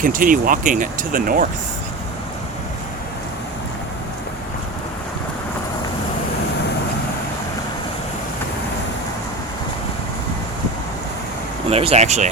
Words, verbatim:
continue walking to the north. Well, there's actually